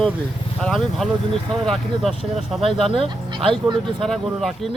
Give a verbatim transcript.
হবে। আর আমি ভালো জিনিস ছাড়া রাখিনি, দর্শকেরা সবাই জানে হাই কোয়ালিটি ছাড়া গরু রাখিনি।